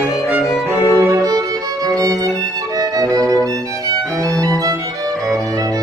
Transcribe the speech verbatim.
(no speech)